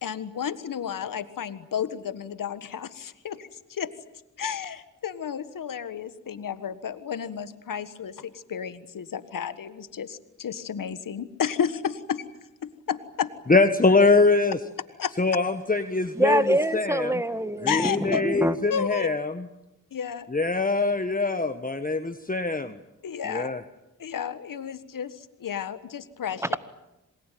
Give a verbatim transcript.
And once in a while, I'd find both of them in the doghouse. It was just the most hilarious thing ever, but one of the most priceless experiences I've had. It was just, just amazing. That's hilarious. So I'm thinking it's That is hilarious. Green eggs and ham. Yeah. Yeah, yeah. My name is Sam. Yeah. Yeah. Yeah. It was just, yeah, just precious.